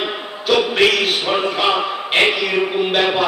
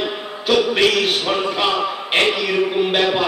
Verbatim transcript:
চব্বিশ ঘন্টা একই রকম ব্যাপার।